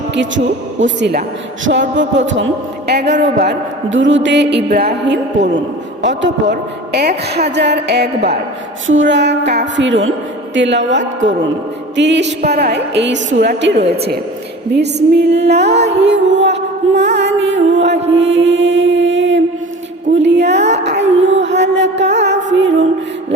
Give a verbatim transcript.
কিছু উসিলা। সর্বপ্রথম এগারো বার দুরুদে ইব্রাহিম পড়ুন, অতঃপর এক হাজার একবার সূরা কাফিরুন তেলাওয়াত করুন। তিরিশ পারায় এই সূরাটি রয়েছে। বিসমিল্লাহির রহমানির রহিম, কুল ইয়া আইয়ুহাল কাফিরুন।